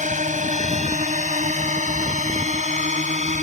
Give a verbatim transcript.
(no speech)